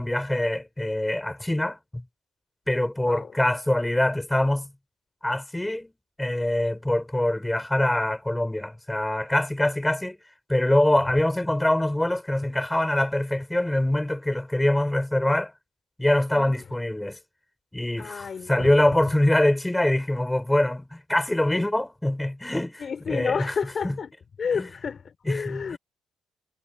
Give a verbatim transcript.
viaje eh, a China, pero por casualidad estábamos así eh, por, por viajar a Colombia. O sea, casi, casi, casi. Pero luego habíamos encontrado unos vuelos que nos encajaban a la perfección en el momento que los queríamos reservar, ya no estaban disponibles. Y Ay, no. salió la oportunidad de China y dijimos, pues, bueno, casi lo mismo. Sí, sí, eh, ¿no?